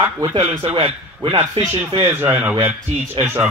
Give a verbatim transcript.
We tell them, so we're, we're not fishing for Ezra, you know, we are teach Ezra